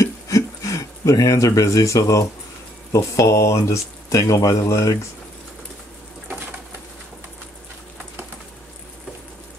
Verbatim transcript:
Their hands are busy, so they'll they'll fall and just dangle by their legs.